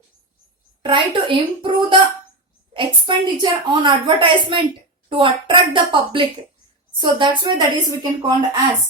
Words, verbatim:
try to improve the expenditure on advertisement to attract the public. So that's why that is we can call as